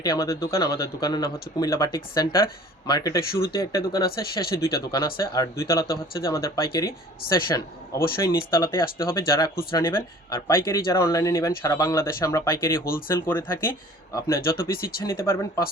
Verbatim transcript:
এটি আমাদের দোকান আমাদের দোকানের নাম হচ্ছে কুমিল্লা বাটিক সেন্টার। মার্কেটের শুরুতে একটা দোকান আছে, শেষে দুইটা দোকান আছে, আর দুই তলাতে হচ্ছে যে আমাদের পাইকারি সেশন। অবশ্যই নিচতলাতে আসতে হবে যারা খুচরা নেবেন, আর পাইকারি যারা অনলাইনে নেবেন সারা বাংলাদেশে আমরা পাইকারি হোলসেল করে থাকি। আপনার যত পিস ইচ্ছা নিতে পারবেন, পাঁচ